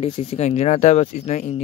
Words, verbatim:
D C सी का engine आता है, बस इतना इंजन